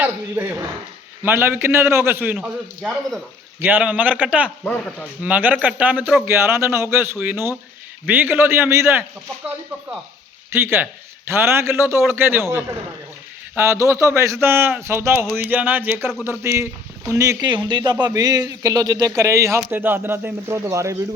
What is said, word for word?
ਕਰ ਦੂ ਜੀ ਵੇ ਹੁਣ ਮੰਨ ਲਾ ਵੀ ਕਿੰਨੇ ਦਿਨ ਹੋ ਗਏ ਸੂਈ ਨੂੰ ਗਿਆਰ੍ਹਾਂ ਦਿਨ ਗਿਆਰ੍ਹਾਂ ਮਗਰ ਕੱਟਾ ਮਗਰ ਕੱਟਾ ਜੀ ਮਗਰ ਕੱਟਾ ਮਿੱਤਰੋ ਗਿਆਰ੍ਹਾਂ ਦਿਨ ਹੋ ਗਏ ਸੂਈ ਨੂੰ ਵੀਹ ਕਿਲੋ ਦੀ ਉਮੀਦ ਹੈ ਪੱਕਾ ਜੀ ਪੱਕਾ ਠੀਕ ਹੈ ਅਠਾਰਾਂ ਕਿਲੋ ਤੋਲ ਕੇ ਦਿਓਗੇ ਆ ਦੋਸਤੋ ਵੈਸੇ ਤਾਂ ਸੌਦਾ ਹੋ ਹੀ ਜਾਣਾ ਜੇਕਰ ਕੁਦਰਤੀ उन्नी इक्की हुंदी तो आप बीस किलो जिद्दे करे ही हफ्ते दस दिन मित्रों दोबारे वीडियो